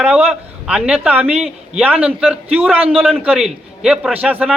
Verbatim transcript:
करावं, अन्यथा आम्ही यानंतर तीव्र आंदोलन करील हे प्रशासनाला